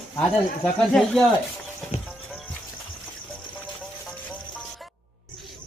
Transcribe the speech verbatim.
આ તો સકન થઈ ગયા હોય